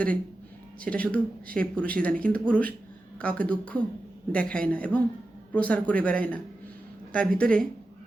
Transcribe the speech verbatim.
সেটা শুধু সেই পুরুষই জানে। কিন্তু পুরুষ কাউকে দুঃখ দেখায় না এবং প্রচার করে বেড়ায় না। তার ভিতরে